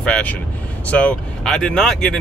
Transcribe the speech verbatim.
fashion. So I did not get